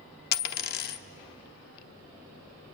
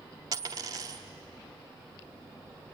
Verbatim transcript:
(no speech)